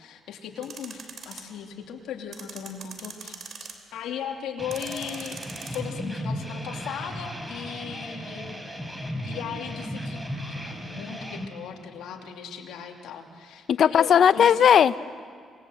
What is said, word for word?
Eu fiquei tão, assim, eu fiquei tão perdida quando ela me contou. Aí ela pegou e foi no final de semana passada e, e aí disse que um repórter lá para investigar e tal. Então passou na T V.